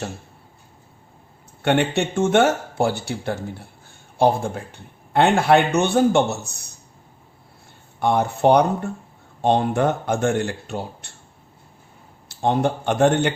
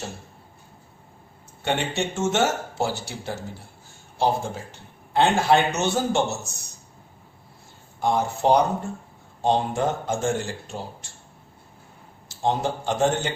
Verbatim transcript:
connected to the positive terminal of the battery, and hydrogen bubbles are formed on the other electrode. On the other electrode